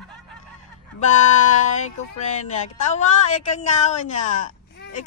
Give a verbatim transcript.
Bye, ko friend niya. Kitawa, ikang ngawa niya.